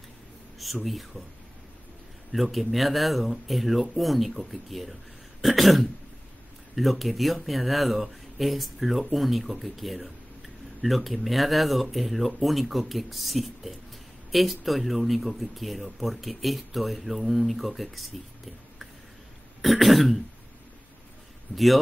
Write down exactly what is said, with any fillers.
su hijo. Lo que me ha dado es lo único que quiero. Lo que Dios me ha dado es lo único que quiero. Lo que me ha dado es lo único que existe. Esto es lo único que quiero, porque esto es lo único que existe. Dios